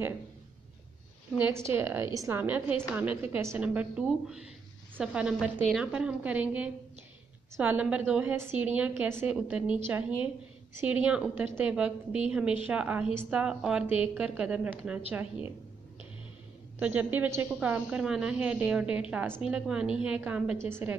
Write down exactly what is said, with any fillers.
है। नेक्स्ट इस्लामियात है। इस्लामियात के क्वेश्चन नंबर टू सफ़ा नंबर तेरह पर हम करेंगे। सवाल नंबर दो है सीढ़ियाँ कैसे उतरनी चाहिए। सीढ़ियाँ उतरते वक्त भी हमेशा आहिस्ता और देखकर कदम रखना चाहिए। तो जब भी बच्चे को काम करवाना है डे और डेट लाजमी लगवानी है। काम बच्चे से